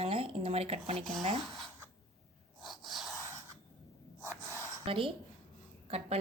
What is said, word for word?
இந்த மாதிரி கட் பண்ணிக்கோங்க. மாதிரி கட் பண்ணி